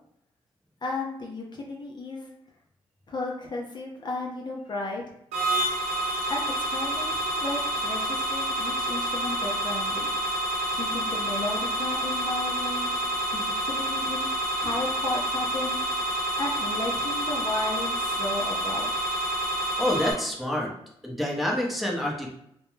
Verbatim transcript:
And the ukulele is percussive and you know bright, and experiments like registering each instrument differently, keeping the melodica in violin, the ukulele in higher chord patterns, and letting the violin soar above. Oh, that's smart. Dynamics and artic-